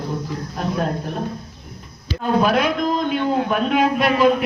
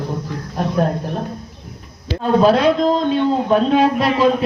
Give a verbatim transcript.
ಅರ್ಥ ಆಯ್ತಲ್ಲ? ನಾವು ಬರೋದು ನೀವು ಬಂದು ಹೋಗ್ಬೇಕು ಅಂತ